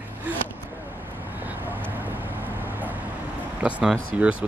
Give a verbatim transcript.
That's nice. Yours with